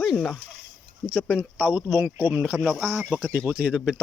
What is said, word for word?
เฮ้ยนะมันจะเป็นเตาวงกลมนะครับนะอ่าปกติผมจะเห็นเป็น